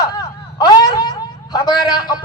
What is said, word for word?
और हमारा